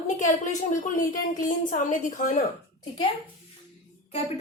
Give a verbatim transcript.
अपनी कैलकुलेशन बिल्कुल neat and clean सामने दिखाना, ठीक है। कैपिटल